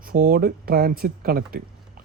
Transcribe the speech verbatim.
Ford transit connect